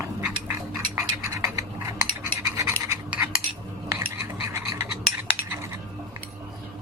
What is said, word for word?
(no speech)